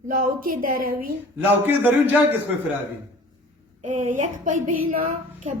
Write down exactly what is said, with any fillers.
لاوكي دروين لاوكي دروين جاكس خوي فرابي يكبي بهنا كب